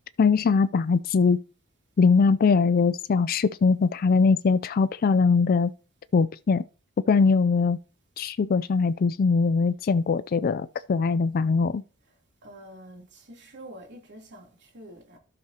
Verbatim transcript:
川沙妲己、琳娜贝尔的小视频和她的那些超漂亮的图片。我不知道你有没有去过上海迪士尼，有没有见过这个可爱的玩偶？嗯，其实我一直想去，